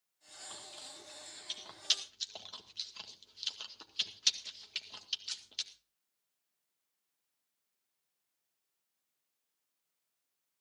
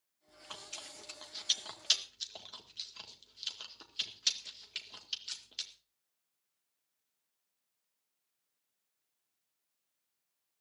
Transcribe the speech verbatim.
(no speech)